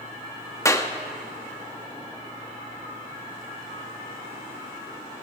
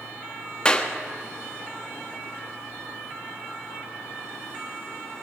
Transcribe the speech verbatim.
(no speech)